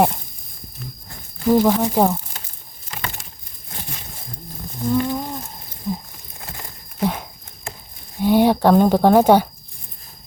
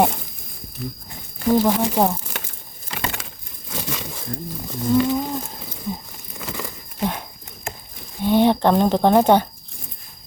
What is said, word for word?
นี่บ่ให้เจ้าแหมกำนึงไปก่อนนะจ๊ะ